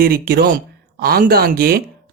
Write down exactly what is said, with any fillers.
இருக்கிறோம். ஆங்காங்கே